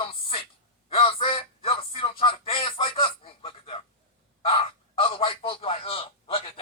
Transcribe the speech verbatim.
them sick. You know what I'm saying? You ever see them try to dance like us? Mm, look at them. Ah, other white folks be like, ugh, look at that.